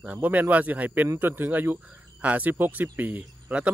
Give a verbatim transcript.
นะบ่แม่นว่าสิให้เป็นจนถึงอายุห้าสิบ หกสิบปีแล้ว